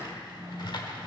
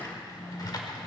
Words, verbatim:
(no speech)